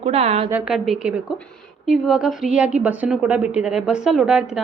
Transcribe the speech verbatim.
ಕೂಡ ಆಧಾರ್ ಕಾರ್ಡ್ ಬೇಕೇ ಬೇಕು. ನೀವು ಇವಾಗ ಫ್ರೀಯಾಗಿ ಬಸ್ಸನ್ನು ಕೂಡ ಬಿಟ್ಟಿದ್ದಾರೆ. ಬಸ್ಸಲ್ಲಿ ಓಡಾಡ್ತೀರಾ